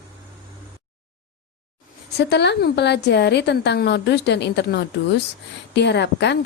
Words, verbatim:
Setelah mempelajari tentang nodus dan internodus, diharapkan